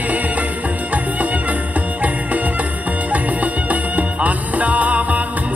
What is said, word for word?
อันดามัน